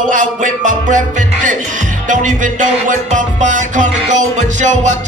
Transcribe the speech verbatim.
out with my breath and shit. Don't even know what my mind gonna go, but yo, I